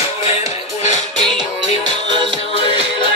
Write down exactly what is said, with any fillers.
(no speech)